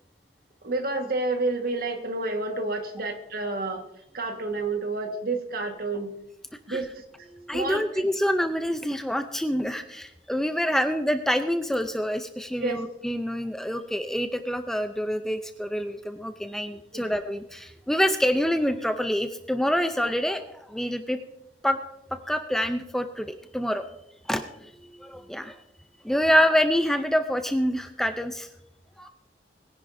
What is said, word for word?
because they will be like, no, I want to watch that uh, cartoon, I want to watch this cartoon, this I small don't thing. think so nowadays they're watching. We were having the timings also, especially we Yes, would be knowing, okay, eight o'clock uh, Dora the Explorer will come, okay, nine Choda Bheem. We were scheduling it properly. If tomorrow is holiday, we'll be pak- pakka planned for today, tomorrow. Yeah. Do you have any habit of watching cartoons?